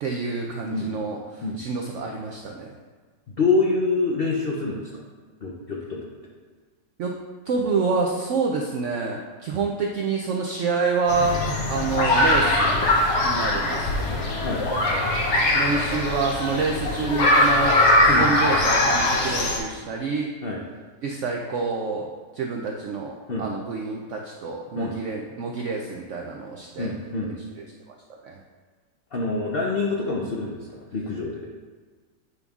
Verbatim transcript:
っていう感じのしんどさがありましたね。どういう練習をするんですか、ヨット部って。ヨット部はそうですね、基本的にその試合はあのレースになります。練習はそのレース中にこの基本動作を練習したり、はい、実際こう自分たちの、うん、あの部員たちと模擬レ、模擬レースみたいなのをして練習してましたね。あのランニングとかもするんですか、陸上で。